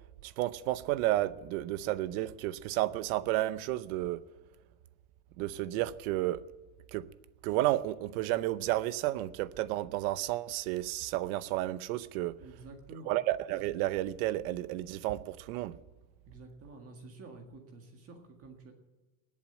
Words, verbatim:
Tu penses, tu penses quoi de, la, de, de ça, de dire que, parce que c'est un peu, c'est un peu la même chose de, de se dire que, que, que voilà, on, on peut jamais observer ça, donc euh, peut-être dans, dans un sens, c'est, ça revient sur la même chose que, que Exactement. voilà, la, la ré- la réalité, elle, elle est elle est différente pour tout le monde. Exactement. Non, c'est sûr. Écoute, c'est sûr que comme tu,